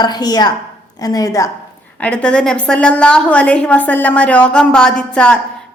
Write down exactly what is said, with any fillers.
അർഹിയ എന്ന് എഴുതുക. അടുത്തത് നബി സല്ലല്ലാഹു അലൈഹി വസല്ലമ രോഗം ബാധിച്ചാൽ